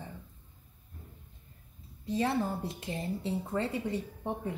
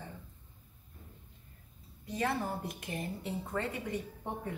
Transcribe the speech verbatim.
Piano became incredibly popular